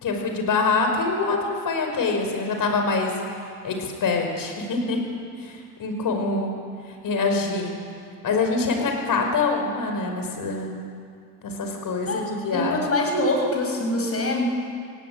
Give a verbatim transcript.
Que eu fui de barraca e o outro foi ok, assim, eu já estava mais expert em como reagir. Mas a gente entra cada uma, né, nessa, nessas coisas de viagem. E quanto mais novo que você é,